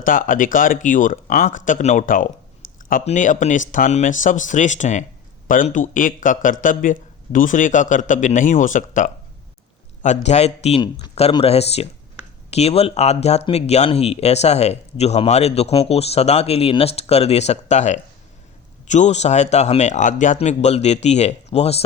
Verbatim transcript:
तथा अधिकार की ओर आंख तक न उठाओ। अपने अपने स्थान में सब श्रेष्ठ हैं, परंतु एक का कर्तव्य दूसरे का कर्तव्य नहीं हो सकता। अध्याय तीन कर्म रहस्य। केवल आध्यात्मिक ज्ञान ही ऐसा है जो हमारे दुखों को सदा के लिए नष्ट कर दे सकता है। जो सहायता हमें आध्यात्मिक बल देती है वह